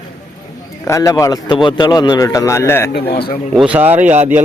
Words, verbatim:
നല്ല വളർത്തുപോത്തുകൾ വന്നിട്ട് നല്ല ഉസാറ് ജാതികൾ